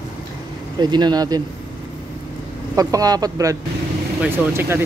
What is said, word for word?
Ready na natin. Pag pang-apat, Brad. Okay, so check natin